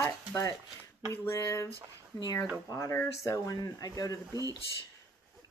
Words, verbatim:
but we live near the water, so when I go to the beach,